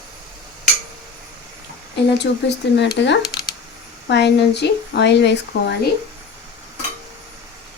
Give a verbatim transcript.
ఇలా చూపిస్తున్నట్టుగా పైన నుంచి ఆయిల్ వేసుకోవాలి.